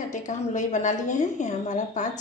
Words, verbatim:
आटे का हम लोई बना लिए हैं। यहाँ हमारा पाँच